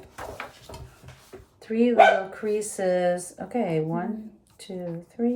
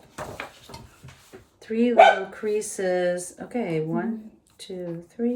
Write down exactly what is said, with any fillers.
Three little creases. Okay, one, two, three.